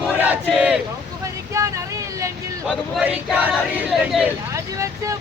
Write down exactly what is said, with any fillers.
വകുപ്പ് ഭരിക്കാൻ അറിയില്ലെങ്കിൽ വകുപ്പ് ഭരിക്കാൻ അറിയില്ലെങ്കിൽ രാജിവെച്ച്